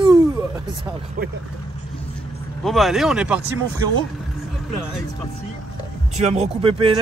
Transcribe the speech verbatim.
C'est incroyable. Bon bah allez, on est parti mon frérot. Hop là, allez c'est parti. Tu vas me recouper P N L.